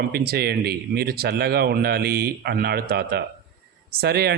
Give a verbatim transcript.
పంపించేయండి, మీరు చల్లగా ఉండాలి అన్నాడు తాత. సరే